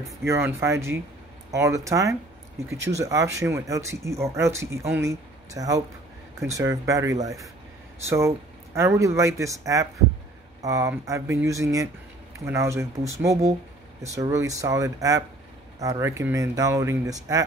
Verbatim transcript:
If you're on five G all the time, you could choose an option with L T E or L T E only to help conserve battery life. So I really like this app. Um, I've been using it when I was with Boost Mobile. It's a really solid app. I'd recommend downloading this app.